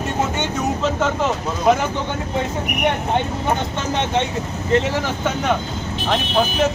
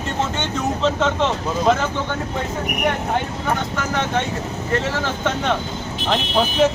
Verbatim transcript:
कुठे देऊ पण करतो. बऱ्याच लोकांनी पैसे दिले काही गुन्हा नसताना काही केलेलं नसताना आणि फसले.